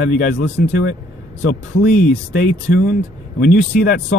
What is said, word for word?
Have you guys listened to it? So please stay tuned. When you see that song